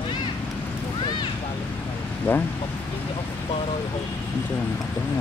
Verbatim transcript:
Đó. Dạ.